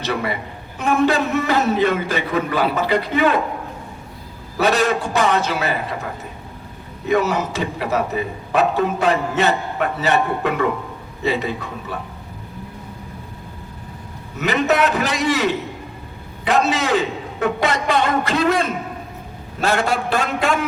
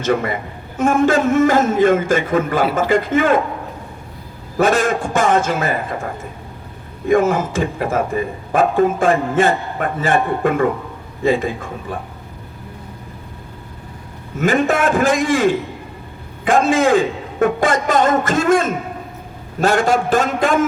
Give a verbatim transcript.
Jeme, namdan nan yang tekun belang pakai kyo. Lada yang kupa jeme kata te, yang ngamtip kata te, bat kumta nyat bat nyat ukun roh yang tekun belang. Minta tilai, kani upat bau kiwin, nak kata dan kam